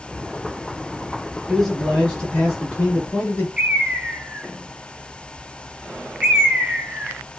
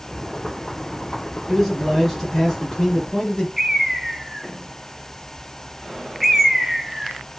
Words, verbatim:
It is obliged to pass between the point of the